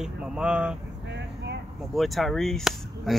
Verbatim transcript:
My mom, my boy Tyrese. I